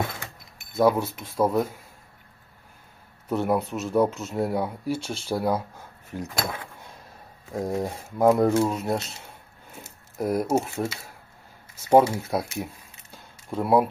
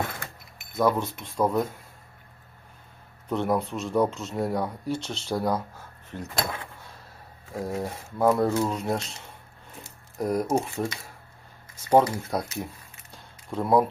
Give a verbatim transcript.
zawór spustowy, który nam służy do opróżnienia i czyszczenia filtra. Yy, mamy również yy, uchwyt, spornik taki, który montuje